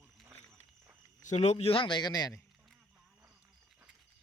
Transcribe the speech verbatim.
สรุปอยู่ทางไหนกันแน่นี่